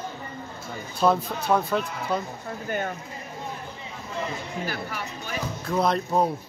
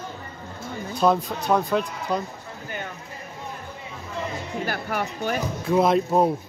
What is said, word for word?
Time, time, Fred. Time. Over there. See that pass, boy. Great ball.